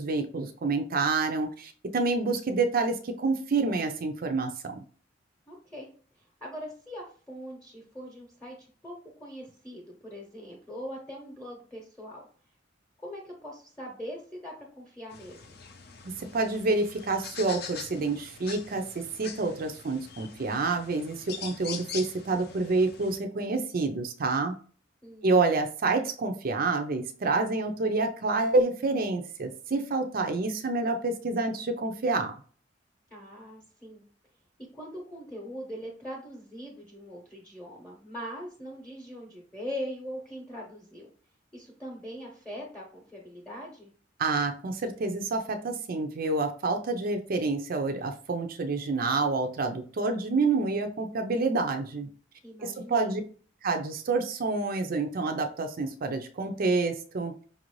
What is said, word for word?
veículos comentaram e também busque detalhes que confirmem essa informação. Ok. Agora, se a fonte for de um site pouco conhecido, por exemplo, ou até um blog pessoal, como é que eu posso saber se dá para confiar mesmo? Você pode verificar se o autor se identifica, se cita outras fontes confiáveis e se o conteúdo foi citado por veículos reconhecidos, tá? E Hum, olha, sites confiáveis trazem autoria clara e referências. Se faltar isso, é melhor pesquisar antes de confiar. ah, sim. E quando o conteúdo ele é traduzido de um outro idioma, mas não diz de onde veio ou quem traduziu, isso também afeta a confiabilidade? Ah, com certeza isso afeta sim, viu? A falta de referência ori- à fonte original, ao tradutor, diminui a confiabilidade. Isso pode Imagino. indicar distorções ou então adaptações fora de contexto.